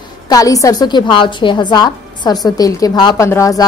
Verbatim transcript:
काली सरसों के भाव छह हजार, सरसों तेल के भाव पंद्रह हजार